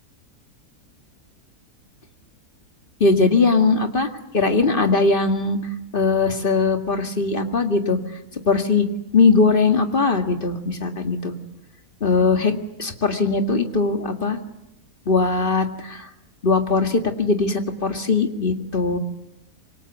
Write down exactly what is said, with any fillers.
Ya jadi yang apa? Kirain ada yang eh, seporsi apa gitu, seporsi mie goreng apa gitu, misalkan gitu. Eh, hek seporsinya tuh itu apa? Buat dua porsi tapi jadi satu porsi gitu.